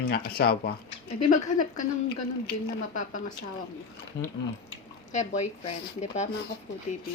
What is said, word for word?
nga asawa. Eh di maghanap ka ng ganun din na mapapangasawa mo. Mm-mm. Kaya boyfriend, di ba mga ka-foodie?